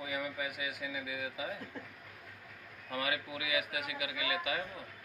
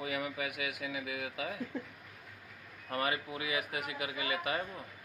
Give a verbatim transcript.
कोई हमें पैसे ऐसे नहीं दे देता है, हमारी पूरी एस्तेसी करके लेता है वो।